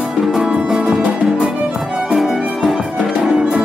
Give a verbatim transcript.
(no speech)